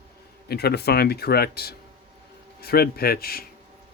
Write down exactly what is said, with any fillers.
and try to find the correct thread pitch